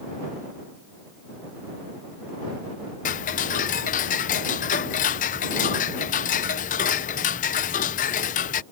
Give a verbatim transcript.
(no speech)